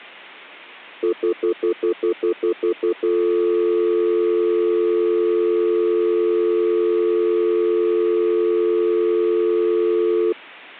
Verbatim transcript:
(no speech)